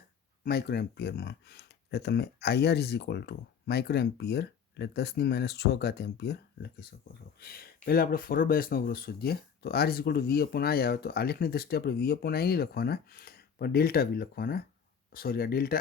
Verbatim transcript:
માઇક્રોએમ્પિયરમાં. એટલે તમે IR is equal to માઇક્રોએમ્પિયર એટલે દસની માઇનસ છ ઘાત એમ્પિયર લખી શકો છો. પહેલાં આપણે ફોરવર્ડ બાયસનો અવરોધ શોધીએ. તો R is equal to V upon i આવે તો આલેખની દ્રષ્ટિએ આપણે વી અપોન આઈ નહીં લખવાના પણ ડેલ્ટા વી લખવાના. સોરી આ ડેલ્ટા